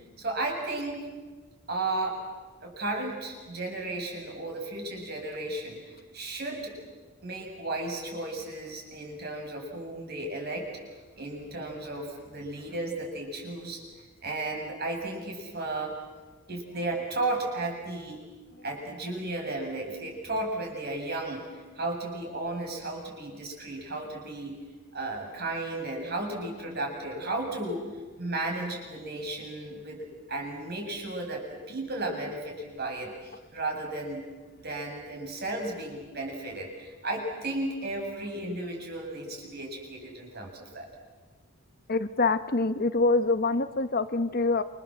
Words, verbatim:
So I think our current generation or the future generation should make wise choices in terms of whom they elect, in terms of the leaders that they choose. And I think if uh, if they are taught at the at the junior level, if they're taught when they are young how to be honest, how to be discreet, how to be uh, kind, and how to be productive, how to manage the nation with and make sure that the people are benefited by it rather than than themselves being benefited. I think every individual needs to be educated in terms of that. Exactly. It was wonderful talking to you